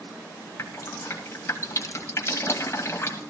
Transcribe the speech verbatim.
(no speech)